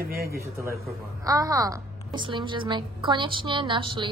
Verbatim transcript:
Viete, že to je problém. Aha. Myslím, že sme konečne našli